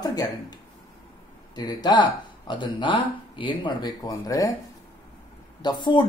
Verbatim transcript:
Guarantee. ತಿಳಿತಾ? ಅದನ್ನ ಏನ್ ಮಾಡಬೇಕು ಅಂದ್ರೆ ದ ಫುಡ್